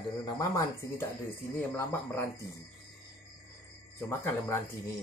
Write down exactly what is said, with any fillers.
Dengan Maman sini tak ada. Sini yang melambak meranti. So makanlah meranti ni.